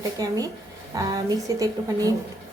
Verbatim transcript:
এটাকে আমি মিক্সিতে একটুখানি